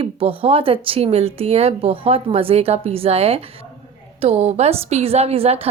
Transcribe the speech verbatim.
बहुत अच्छी मिलती हैं, बहुत मज़े का पिज़्ज़ा है। तो बस पिज़्ज़ा वीज़ा